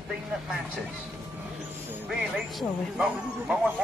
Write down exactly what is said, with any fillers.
thing that matters. Really? Sorry. Not, not